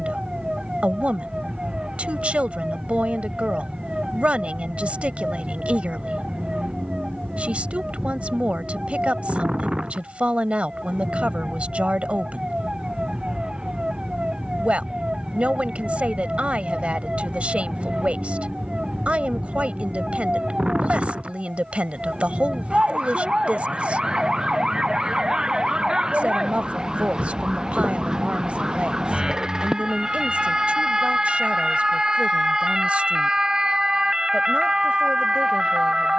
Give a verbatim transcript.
window. A woman, two children, a boy and a girl, running and gesticulating eagerly. She stooped once more to pick up something which had fallen out when the cover was jarred open. Well, no one can say that I have added to the shameful waste. I am quite independent, blessedly independent of the whole foolish business, said a muffled voice from the pile of arms and legs, and in an instant two black shadows were flitting down the street. But not before the bigger boy had